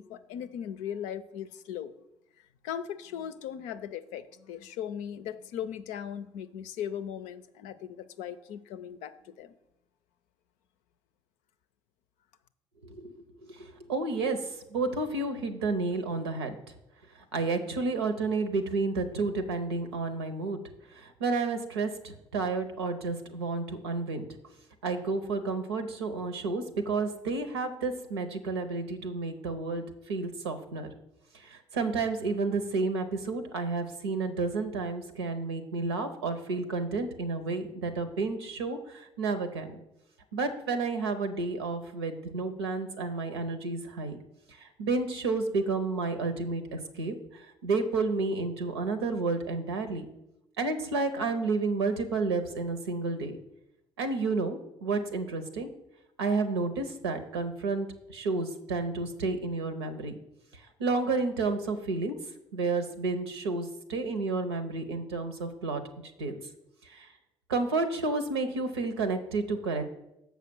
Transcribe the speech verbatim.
for anything in real life feels slow. Comfort shows don't have that effect. They show me that slow me down, make me savor moments, and I think that's why I keep coming back to them. Oh, yes, both of you hit the nail on the head. I actually alternate between the two depending on my mood. When I am stressed, tired, or just want to unwind, I go for comfort so- uh, shows because they have this magical ability to make the world feel softer. Sometimes, even the same episode I have seen a dozen times can make me laugh or feel content in a way that a binge show never can. But when I have a day off with no plans and my energy is high, binge shows become my ultimate escape. They pull me into another world entirely. And it's like I'm living multiple lives in a single day. And you know what's interesting? I have noticed that confront shows tend to stay in your memory. Longer in terms of feelings, whereas binge shows stay in your memory in terms of plot details. Comfort shows make you feel connected to correct